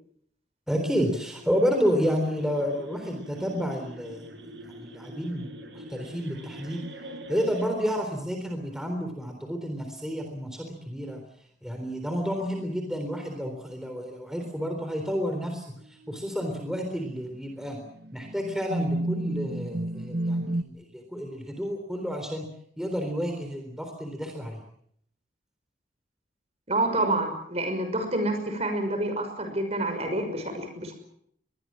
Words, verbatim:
اكيد. هو برضو يعني لو الواحد تتبع ال- ال- يعني اللاعبين المحترفين بالتحديد، هيقدر برضو يعرف ازاي كانوا بيتعاملوا مع الضغوط النفسيه في الماتشات الكبيره. يعني ده موضوع مهم جدا، الواحد لو لو لو عرفه برضو هيطور نفسه، وخصوصا في الوقت اللي بيبقى محتاج فعلا لكل آه، يعني لكل- للهدوء كله عشان يقدر يواجه الضغط اللي داخل عليه. اه طبعا، لان الضغط النفسي فعلا ده بيأثر جدا على الاداء بشكل بشكل